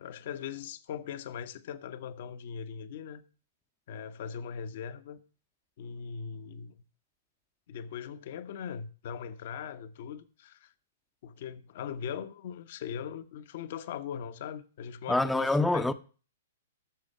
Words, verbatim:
Eu acho que às vezes compensa mais você tentar levantar um dinheirinho ali, né? É, fazer uma reserva e, e depois de um tempo, né? Dar uma entrada, tudo. Porque aluguel, não sei, eu não, não sou muito a favor, não, sabe? A gente mora Ah, aqui no não, eu não, sul, eu